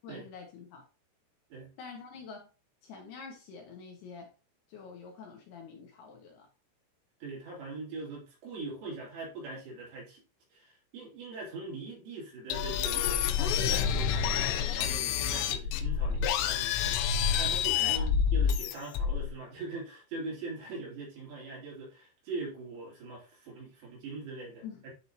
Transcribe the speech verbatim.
为了带金房。对。但是它那个前面写的那些，就有可能是在明朝，我觉得。对，他反正就是故意混淆，他也不敢写的太清，应应该从历历史的这个清朝里面，但是不敢就是写张韶的是吗？就跟就跟现在有些情况一样，就是借古什么讽讽今之类的，哎，